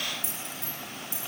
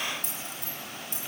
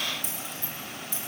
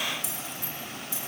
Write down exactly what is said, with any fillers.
(no speech)